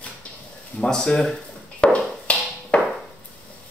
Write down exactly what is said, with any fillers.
Masse